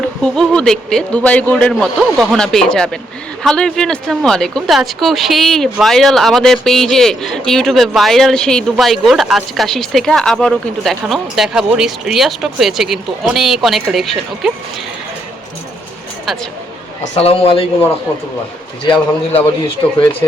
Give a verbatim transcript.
হুবহু দেখতে দুবাই গোল্ডের মতো গহনা পেয়ে যাবেন। হ্যালো এভরিওয়ান, আসসালামু আলাইকুম। তো আজকেও সেই ভাইরাল আমাদের পেজে ইউটিউবে ভাইরাল সেই দুবাই গোল্ড আজ কাশিস থেকে আবারও কিন্তু দেখানো দেখাবো রিস্টক হয়েছে কিন্তু অনেক অনেক কালেকশন। ওকে, আচ্ছা, আসসালামু আলাইকুম ওয়া রাহমাতুল্লাহ। জি আলহামদুলিল্লাহ আবার রিস্টক হয়েছে